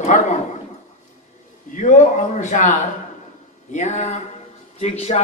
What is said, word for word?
धर्म यो अनुसार यहाँ शिक्षा